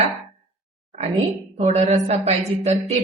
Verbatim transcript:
आणि थोडं रस्सा पाहिजे तर ते